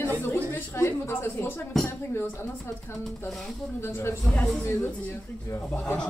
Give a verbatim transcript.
Noch eine Rückmail schreiben und das als Vorschlag mit reinbringen, wer was anderes hat, kann dann antworten und dann schreibe ich noch eine Rückmail.